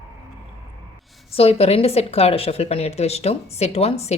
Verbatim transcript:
So இப்போ ரெண்டு set கார்டை ஷஃபில் பண்ணி எடுத்து வச்சிட்டோம். Set one set